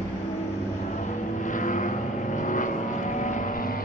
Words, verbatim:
(no speech)